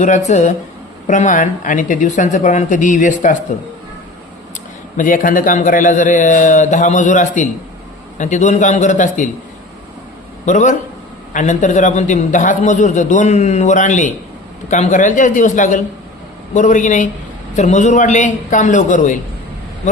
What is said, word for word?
मजुराचं प्रमाण आणि त्या दिवसांचं प्रमाण कधीही व्यस्त असतं. म्हणजे एखादं काम करायला जर दहा मजूर असतील आणि ते दोन काम करत असतील, बरोबर, आणि नंतर जर आपण ते दहाच मजूर जर दोन वर आणले तर काम करायला जास्त दिवस लागेल, बरोबर की नाही. तर मजूर वाढले काम लवकर होईल.